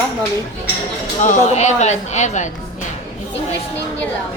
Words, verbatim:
Mami? Oh, Evan. Evan. Yeah. English name niya lang.